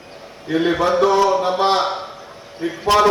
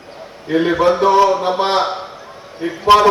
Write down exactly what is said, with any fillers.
ಇಲ್ಲಿ ಬಂದು ನಮ್ಮ ಇಕ್ಬಾಲ್